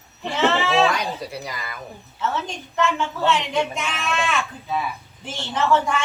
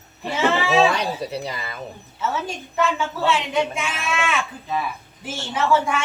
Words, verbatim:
โอ้ยมันจะแค่ยาวเอาวันนี้ต้นมาเพื่อนเด้อจ้าดีเนาะคนไทย